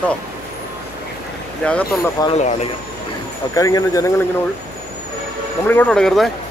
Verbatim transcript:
കേട്ടോ. ഇതിൻ്റെ അകത്തുള്ള ഭാഗങ്ങൾ കാണിക്കാം. ആൾക്കാരിങ്ങനെ ജനങ്ങളിങ്ങനെ നമ്മളിങ്ങോട്ട് ഇടകരുതേ.